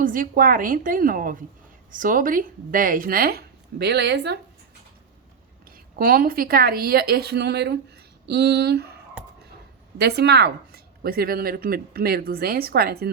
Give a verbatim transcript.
e quarenta e nove sobre dez, né? Beleza? Como ficaria este número em decimal? Vou escrever o número primeiro, primeiro duzentos e quarenta e nove.